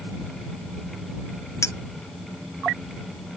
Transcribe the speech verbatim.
(no speech)